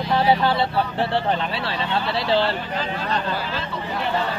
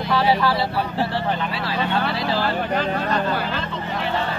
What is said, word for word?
ถ้าได้ภาพแล้วถอยเดินถอยหลังให้หน่อยนะครับจะได้เดิน